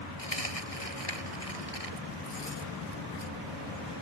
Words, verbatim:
(no speech)